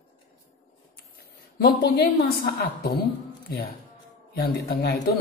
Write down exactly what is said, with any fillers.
mempunyai massa atom ya yang di tengah itu